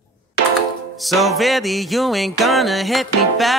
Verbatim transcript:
So really, you ain't gonna hit me back.